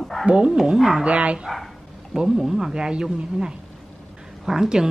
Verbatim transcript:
bốn muỗng ngò gai, bốn muỗng ngò gai dung như thế này. Khoảng chừng